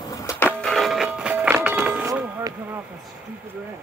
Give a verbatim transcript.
So hard coming off a stupid ramp.